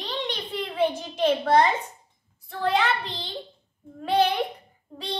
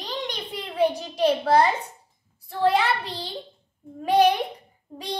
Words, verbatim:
green leafy vegetables, soya bean, milk, bean.